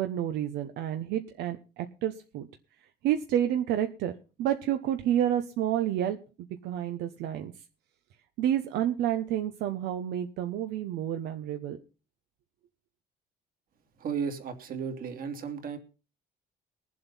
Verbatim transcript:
for no reason and hit an actor's foot. He stayed in character, but you could hear a small yelp behind the lines. These unplanned things somehow make the movie more memorable. Oh yes, absolutely. And sometimes